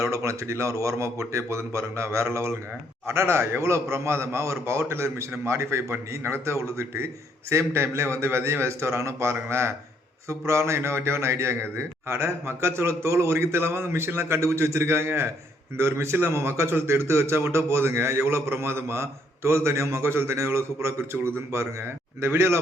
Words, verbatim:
பழம் செடியெல்லாம் ஒரு ஓரமாக போட்டே போகுதுன்னு பாருங்களா, வேற லெவலுங்க. அடடா எவ்வளோ பிரமாதமாக ஒரு பவர் டில்லர் மிஷினை மாடிஃபை பண்ணி நிலத்தை உழுதுட்டு சேம் டைம்லேயே வந்து விதையும் வச்சுட்டு வராங்கன்னு பாருங்களேன். சூப்பரான இன்னோவேட்டிவான ஐடியாங்க இது. அட மக்காச்சோள தோல் உரிக்கிறது இல்லாமல் மிஷின்லாம் கண்டுபிடிச்சி வச்சிருக்காங்க. இந்த ஒரு மிஷினில் நம்ம மக்காச்சோளத்தை எடுத்து வச்சா மட்டும் போதுங்க. எவ்வளோ பிரமாதமாக தோல் தனியாக மக்காச்சோளம் தனியாக எவ்வளோ சூப்பராக பிரித்து கொடுக்குதுன்னு பாருங்க. இந்த வீடியோவில்